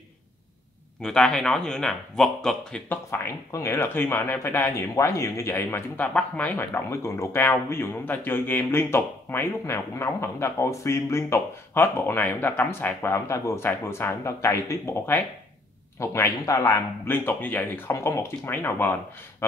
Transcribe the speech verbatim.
người ta hay nói như thế nào? Vật cực thì tất phản. Có nghĩa là khi mà anh em phải đa nhiệm quá nhiều như vậy mà chúng ta bắt máy hoạt động với cường độ cao, ví dụ chúng ta chơi game liên tục, máy lúc nào cũng nóng, hoặc chúng ta coi phim liên tục, hết bộ này chúng ta cắm sạc vào, chúng ta vừa sạc vừa xài, chúng ta cày tiếp bộ khác. Một ngày chúng ta làm liên tục như vậy thì không có một chiếc máy nào bền.